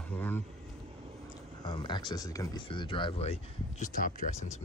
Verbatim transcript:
horn. Um, access is going to be through the driveway, just top dressing some